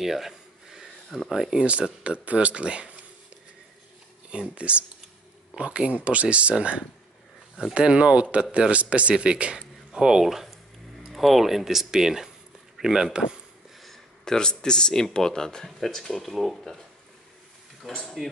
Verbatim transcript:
here. And I insert that firstly in this locking position, and then note that there is specific hole hole in this pin. Remember, there's this is important. Let's go to look that, because if